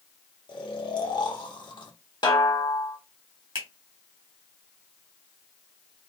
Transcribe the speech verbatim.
(no speech)